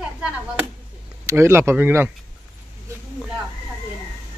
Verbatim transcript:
ấy là phải mình đang